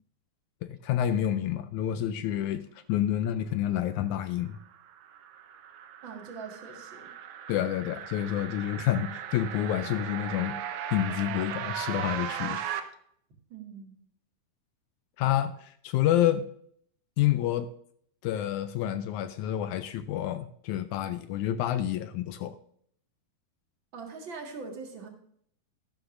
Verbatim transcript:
对，看它有没有名嘛。如果是去伦敦，那你肯定要来一趟大英。啊，这倒确实。对啊，对啊，对啊，所以说这就看这个博物馆是不是那种顶级博物馆，是的话就去。嗯，它除了英国的苏格兰之外，其实我还去过就是巴黎，我觉得巴黎也很不错。哦，它现在是我最喜欢